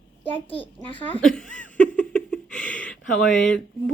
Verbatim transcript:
ยากินะคะทำไม